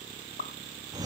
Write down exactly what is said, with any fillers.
(no speech)